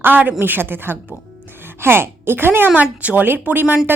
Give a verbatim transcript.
আর মেশাতে থাকবো। হ্যাঁ, এখানে আমার জলের পরিমাণটা